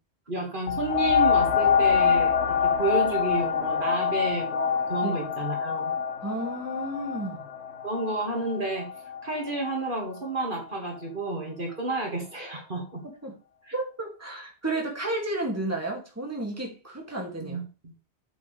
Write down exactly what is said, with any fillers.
약간 손님 왔을 때 이렇게 보여주기용 뭐 나베 뭐 그런 거 네. 있잖아요. 아. 그런 거 하는데 칼질하느라고 손만 아파 가지고 이제 끊어야겠어요. 그래도 칼질은 느나요? 저는 이게 그렇게 안 되네요. 음.